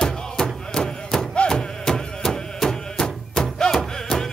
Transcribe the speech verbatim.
(no speech)